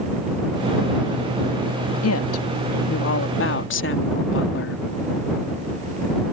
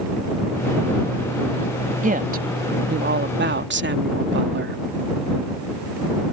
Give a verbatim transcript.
Hint: knew all about Samuel Butler.